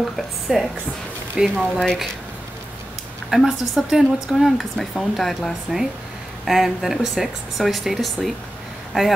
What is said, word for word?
woke up at six, being all like, I must have slept in, what's going on? Because my phone died last night, and then it was six, so I stayed asleep.